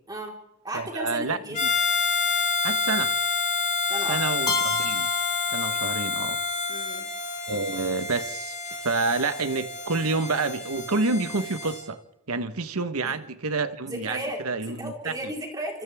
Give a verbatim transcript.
آه، قعدت كام سنة في فلأ الجيش؟ قعدت سَنة، سنة سَنة واحدة. وشهرين، سَنة وشهرين آه. إمم. آآ بس، فلأ إنِّك كل يوم بقى ب وكل يوم بيكون في قصة، يعني ما فيش يوم بيعدّي كده يوم بيعدّي ذكريات، كده ذك يوم أو يعني منتهي. ذكريات